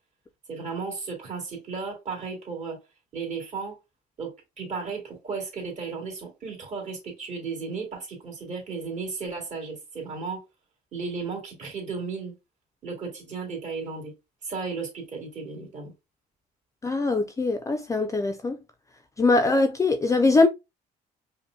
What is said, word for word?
C'est vraiment ce principe-là. Pareil pour euh, l'éléphant. Donc, puis pareil, pourquoi est-ce que les Thaïlandais sont ultra respectueux des aînés? Parce qu'ils considèrent que les aînés, c'est la sagesse. C'est vraiment l'élément qui prédomine le quotidien des Thaïlandais. Ça et l'hospitalité, bien évidemment. Ah, ok. Ah, c'est intéressant. Je m'a... ah, ok, j'avais jamais